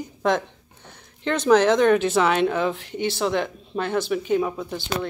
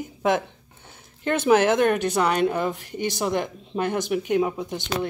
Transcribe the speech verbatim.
But here's my other design of easel that my husband came up with, this really